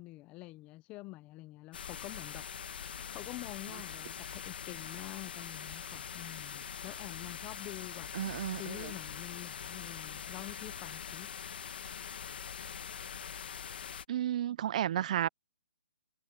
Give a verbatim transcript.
เหนือ อะไรอย่างเงี้ย เชื่อไหม อะไรอย่างเงี้ย แล้วเขาก็เหมือนแบบ เขาก็มองหน้าเรา แบบพระเอกเก่งมาก อะไรอย่างเงี้ยค่ะ อืม แล้วแอมอะชอบดูแบบเออ ซีรีส์หๆ ๆ นังแนวไหน อะไรอย่างงี้ เล่าให้พี่ฟังสิ? อืม ของแอมนะคะ